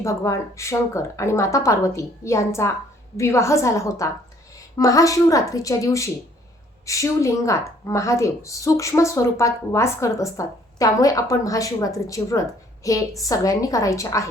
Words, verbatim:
भगवान शंकर आणि माता पार्वती यांचा विवाह झाला होता. महाशिवरात्रीच्या दिवशी शिवलिंगात महादेव सूक्ष्म स्वरूपात वास करत असतात. त्यामुळे आपण महाशिवरात्रीचे व्रत हे सगळ्यांनी करायचे आहे.